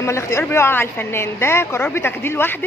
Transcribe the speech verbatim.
لما الاختيار بيقع على الفنان ده قرار بتاخديه لوحدك